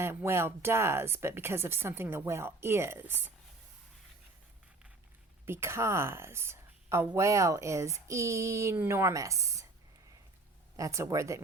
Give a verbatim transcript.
a whale does, but because of something the whale is. Because a whale is enormous. That's a word that